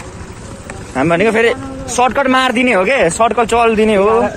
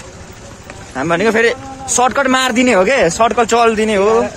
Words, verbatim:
हामी भनेको फेरि सर्टकट मारिदिने हो के, सर्टकट चलिदिने हो।